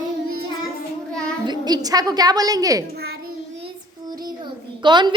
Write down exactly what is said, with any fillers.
इच्छा को क्या बोलेंगे? तुम्हारी विश पूरी होगी। कौन